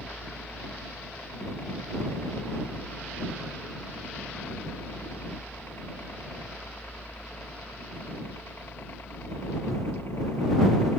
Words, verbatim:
(no speech)